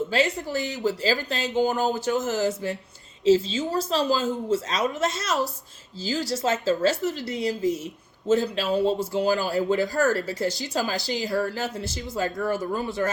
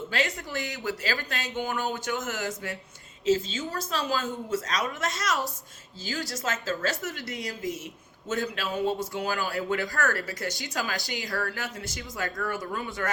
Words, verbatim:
Basically, with everything going on with your husband, if you were someone who was out of the house, you, just like the rest of the D M V, would have known what was going on and would have heard it, because she talking about she ain't heard nothing. And she was like, girl, the rumors are